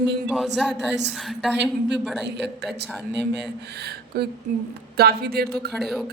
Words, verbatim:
बहुत ज़्यादा, इसका टाइम भी बड़ा ही लगता है छानने में। कोई काफ़ी देर तो खड़े हो